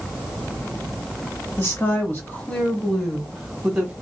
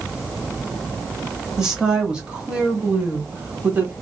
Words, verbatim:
The sky was clear blue, with a